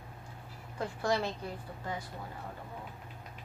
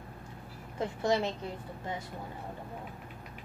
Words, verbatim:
Which Playmaker is the best one out of all?